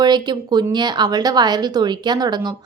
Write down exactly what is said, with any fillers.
അപ്പോഴേക്കും കുഞ്ഞ് അവളുടെ വയറിൽ തൊഴിക്കാൻ തുടങ്ങും.